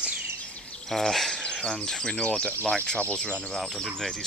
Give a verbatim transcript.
uh, and we know that light travels around about one hundred eighty